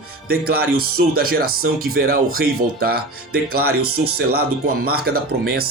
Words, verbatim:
Declare: eu sou da geração que verá o rei voltar. Declare: eu sou selado com a marca da promessa.